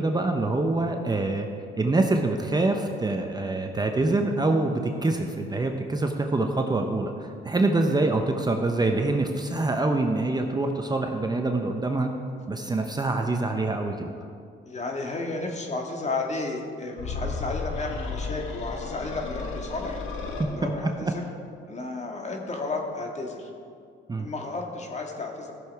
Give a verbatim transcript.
ده بقى اللي هو آآ الناس اللي بتخاف ت آآ تعتذر أو بتتكسف، اللي هي بتتكسف تاخد الخطوة الأولى، تحل ده إزاي أو تكسر ده إزاي؟ اللي هي نِفْسها أوي إن هي تروح تصالح البني آدم اللي قدّامها، بس نَفْسها عزيزة عليها أوي كده. يعني هي نِفْسه عزيزة عليه آآ مش عزيزة عليه لمّا يعمل مشاكل وعزيزة عليه لمّا يروح يصالح، لمّا يعتذر، لا أنت غلطت اعتذر، إمم. ما غلطتش وعايز تعتذر